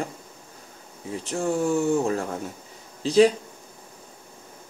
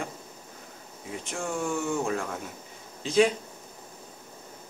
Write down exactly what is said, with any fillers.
이게 쭉 올라가는 이게